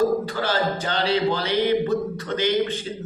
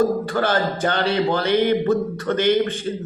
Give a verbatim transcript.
বুদ্ধরা জানে বলে বুদ্ধদেব সিদ্ধ